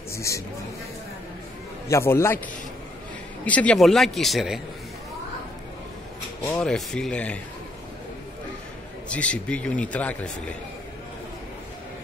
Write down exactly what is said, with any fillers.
Ζήσει. Διαβολάκι. Είσαι διαβολάκι είσαι ρε. Ωρε φίλε. τζι σι μπι Unitrack ρε φίλε.